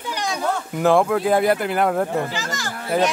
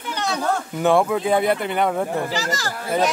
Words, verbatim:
No, porque ya había terminado el reto.